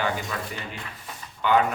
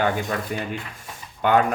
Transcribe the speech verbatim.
आगे बढ़ते हैं जी। पार्ट